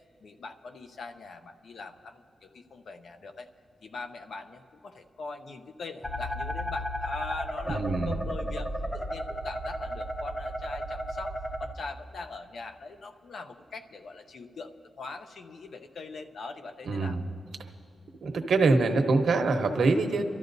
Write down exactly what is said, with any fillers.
mình bạn có đi xa nhà, bạn đi làm ăn, nhiều khi không về nhà được ấy, thì ba mẹ bạn nhá, cũng có thể coi nhìn cái cây này lại nhớ đến bạn. À, nó là một công đôi việc, tự nhiên cũng cảm giác là được con, a, trai chăm sóc, con trai vẫn đang ở nhà. Đấy, nó cũng là một cái cách để, gọi là, trừu tượng hóa cái suy nghĩ về cái cây lên. Đó, thì bạn thấy thế nào? Ừm. Ưm, t cái điều này nó cũng khá là hợp lý đấy chứ.